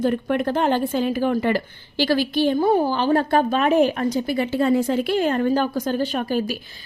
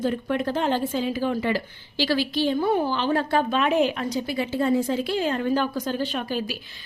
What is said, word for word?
దొరికిపోయాడు కదా, అలాగే సైలెంట్గా ఉంటాడు. ఇక విక్కీ ఏమో అవునక్క వాడే అని చెప్పి గట్టిగా అనేసరికి అరవింద ఒక్కసారిగా షాక్ అయ్యిద్ది.